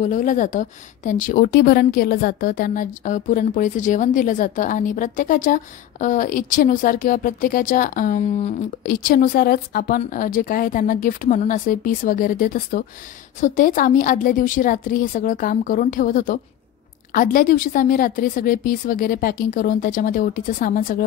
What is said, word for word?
बोलवलं जातं, त्यांची ओटी भरण केलं जातं, त्यांना पुरणपोळीचं जेवण दिलं जातं आणि प्रत्येकाच्या इच्छेनुसार किंवा प्रत्येकाच्या इच्छेनुसारच आपण जे काय त्यांना गिफ्ट म्हणून असे पीस वगैरे देत असतो. सो तेच आम्ही आदल्या दिवशी रात्री हे सगळं काम करून ठेवत होतो. आदल्या दिवशीच आम्ही रात्री सगळे पीस वगैरे पॅकिंग करून त्याच्यामध्ये ओटीचं सामान सगळं